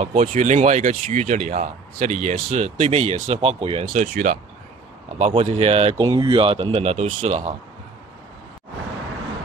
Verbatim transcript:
过去另外一个区域这里啊，这里也是对面也是花果园社区的，啊，包括这些公寓啊等等的都是了哈。